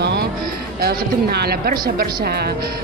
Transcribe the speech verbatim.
خدمنا على برشا برشا